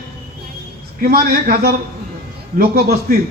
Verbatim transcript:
किमान एक हजार लोक बसतील